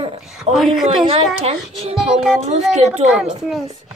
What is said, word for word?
oyun oynarken havumuz kötü olur.